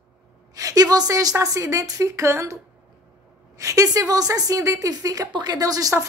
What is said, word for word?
E você está se identificando. E se você se identifica, é porque Deus está